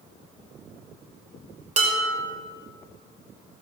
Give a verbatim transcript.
(no speech)